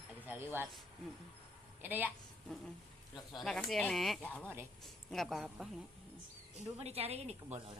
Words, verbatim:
lagi saya lewat. Mm -mm. Ya deh ya. Mm -mm. Makasih ya, eh, Nek. Ya Allah deh. Enggak apa-apa, Nek. Dulu mah dicari ini kebun orang.